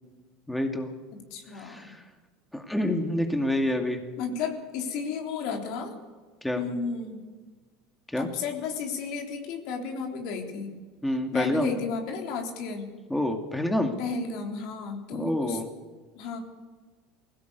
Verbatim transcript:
वही तो। अच्छा। लेकिन वही है अभी। मतलब इसीलिए वो हो रहा था। क्या? हम्म। क्या? अपसेट बस इसीलिए थी कि मैं भी वहां पे गई थी। हम्म, मैं भी पहलगाम। गई थी वहां पे ना लास्ट ईयर। ओ, पहलगाम। पहलगाम हाँ, तो ओ। उस हाँ